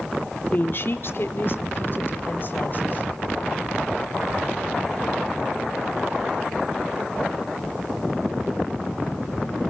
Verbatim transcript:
being sheepskin knees and slices.